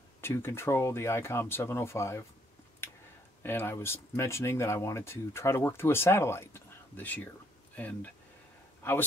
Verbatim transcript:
to control the ICOM seven oh five. And I was mentioning that I wanted to try to work through a satellite this year. And I was